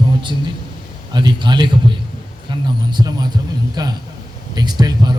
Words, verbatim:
వచ్చింది, అది కాలేకపోయింది. కానీ నా మనసులో మాత్రం ఇంకా టెక్స్టైల్ పార్క్